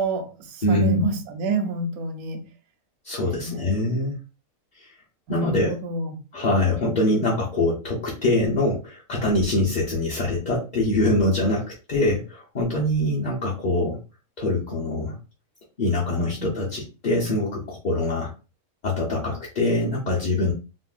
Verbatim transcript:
をされまうん。したね、本当に。そうですね。ななるほのでど。はい、ほんとになんかこう特定の方に親切にされたっていうのじゃなくて、ほんとになんかこう、トルコの田舎の人たちってすごく心が温かくて、なんか自分